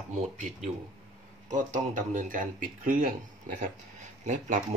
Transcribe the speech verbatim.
โหมดผิดอยู่ก็ต้องดำเนินการปิดเครื่องนะครับและปรับ